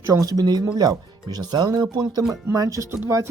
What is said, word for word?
В чому собі не відмовляв. Між населеними пунктами менше сто двадцять